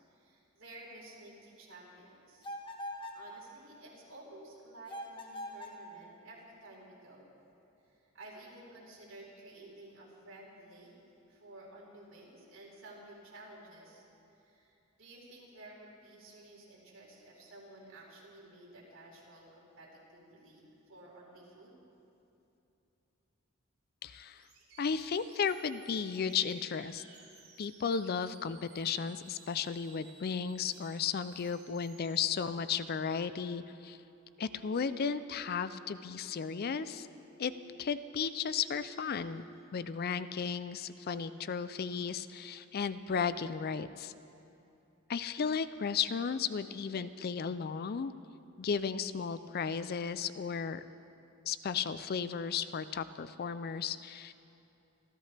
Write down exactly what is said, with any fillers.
They're the safety champions. Honestly, it's almost like a mini tournament every time we go. I've even considered creating a friendly for on new wings and some new challenges. Do you think there would be serious interest if someone actually made a casual competitive league for only food? I think there would be huge interest. People love competitions, especially with wings or samgyup when there's so much variety. It wouldn't have to be serious. It could be just for fun, with rankings, funny trophies, and bragging rights. I feel like restaurants would even play along, giving small prizes or special flavors for top performers.